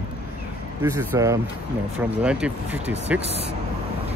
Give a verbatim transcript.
This is um, you know, from the nineteen fifty-six.